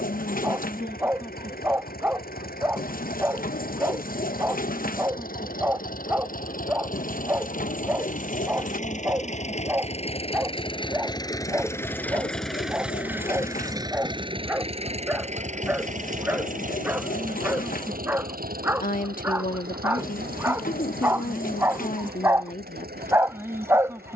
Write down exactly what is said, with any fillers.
I am too one of the party. I didn't feel like I cried more lady.